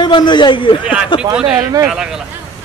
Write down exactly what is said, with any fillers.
बंद हो जाएगी। हेलमेट